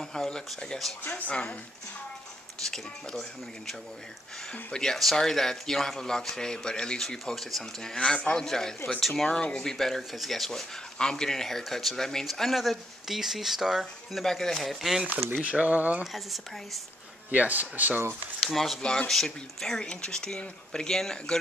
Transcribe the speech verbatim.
how it looks, I guess. Um, just kidding, by the way, I'm gonna get in trouble over here. But yeah, sorry that you don't have a vlog today, but at least we posted something, and I apologize. But tomorrow will be better, because guess what? I'm getting a haircut, so that means another D C star in the back of the head. And Felicia has a surprise. Yes, so tomorrow's vlog should be very interesting. But again, go to